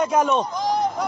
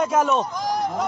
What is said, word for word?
গেল।